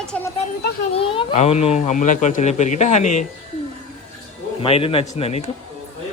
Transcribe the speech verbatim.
అవును, అమ్ములక్క వాళ్ళ చెల్లె పేరు గిట్ట హనీ. మైలు నచ్చిందా నీకు?